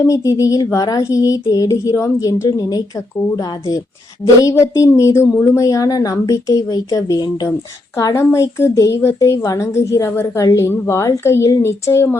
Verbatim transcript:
பஞ்சமி திதியில் வராகியை தேடுகிறோம் என்று நினைக்க கூடாது. தெய்வத்தின் மீது முழுமையான நம்பிக்கை வைக்க வேண்டும். கடமைக்கு தெய்வத்தை வணங்குகிறவர்களின் வாழ்க்கையில் நிச்சயமாக